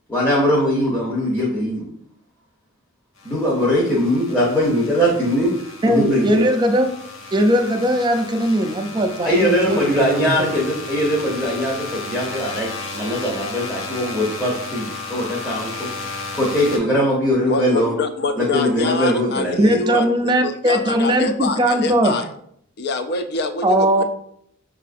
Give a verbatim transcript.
wana mro mo yimba mo di ke yim duba gore ke mi la ban mi la tinni yelwer kada yelwer kada yan kana ni man ko pa yelwer mo di ga nyar ke yelwer mo di ga nyar ke yang ke are man na ba ban ta ko mo pa ti to da ka ko ko te ke gra mo bi ore mo lo na ke ni mo ne tam ne tam ne ku kan do ya we dia we